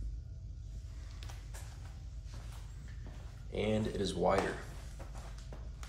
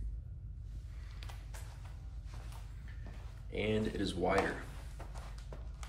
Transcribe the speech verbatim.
And it is wider.